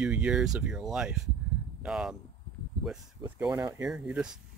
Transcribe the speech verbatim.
few years of your life um, with with going out here. You just